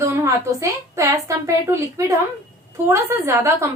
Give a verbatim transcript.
दोनों हाथों से। तो एज कम्पेयर टू लिक्विड हम थोड़ा सा ज्यादा